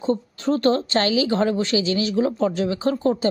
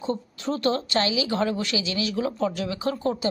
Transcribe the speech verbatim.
খুব দ্রুত চাইলেই ঘরে বসে এই জিনিসগুলো পর্যবেক্ষণ করতে